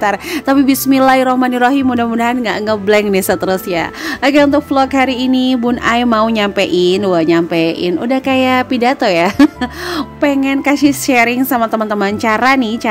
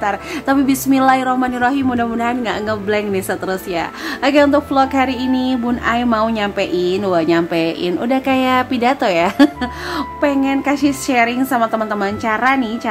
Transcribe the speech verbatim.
Tapi bismillahirrahmanirrahim, mudah-mudahan nggak ngeblank nih seterusnya. Oke, untuk vlog hari ini Bun Ai mau nyampein, wah nyampein udah kayak pidato ya. Pengen kasih sharing sama teman-teman cara nih